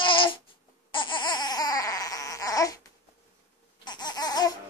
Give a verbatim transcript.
(no speech)